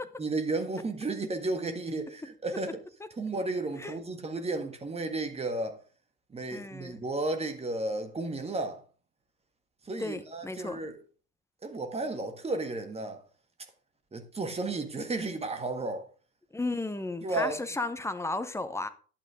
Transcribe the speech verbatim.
你的员工直接就可以呃通过这种投资途径成为这个美美嗯，国这个公民了。所以呢，对，没错。就是哎，我发现老特这个人呢，呃，做生意绝对是一把好手，嗯，是吧？他是商场老手啊。